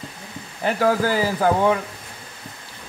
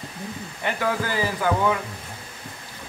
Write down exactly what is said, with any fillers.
Entonces en sabor